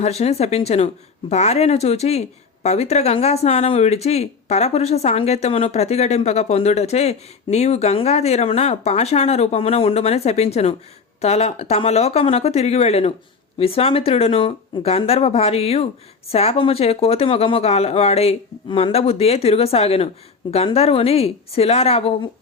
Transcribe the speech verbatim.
మహర్షిని శపించెను. భార్యను చూచి పవిత్ర గంగా స్నానము విడిచి పరపురుష సాంగత్యమును ప్రతిఘటింపక పొందుటచే నీవు గంగా తీరమున పాషాణ రూపమున ఉండుమని శపించెను. తల తమ లోకమునకు తిరిగి వెళ్ళెను. విశ్వామిత్రుడును గంధర్వ భార్యయు శాపముచే కోతి మొగము వాడై మందబుద్ధియే తిరుగసాగెను. గంధర్వుని శిలారాపము